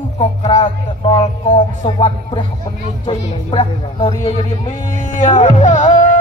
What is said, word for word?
ก็กระดอลกองสวรรค์เปรี้ยวมันดีใจเปรี้ยวโนเรียรีเมีย